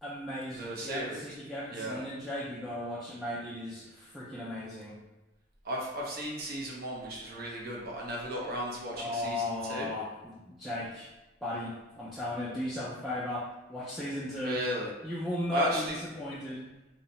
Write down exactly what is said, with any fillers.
amazing. So yeah, if you haven't yeah. seen it, Jake, you gotta watch it, mate. It is freaking amazing. I've I've seen season one, which is really good, but I never got around to watching oh, season two. Jake, buddy, I'm telling you, do yourself a favour. Watch season two. Really? You will not be disappointed.